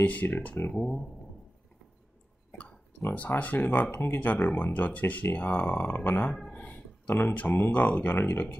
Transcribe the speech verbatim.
에이씨를 들고 또는 사실과 통기자를 먼저 제시하거나 또는 전문가 의견을 이렇게